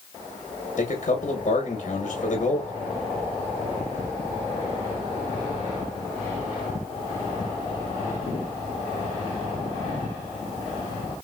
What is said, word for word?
Take a couple of bargain counters for the gold.